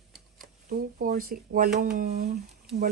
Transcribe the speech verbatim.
two, four, six, walong